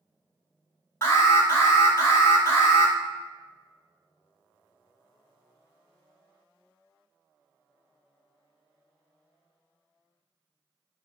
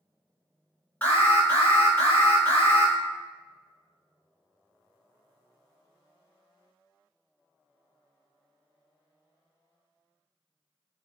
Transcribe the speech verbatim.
(no speech)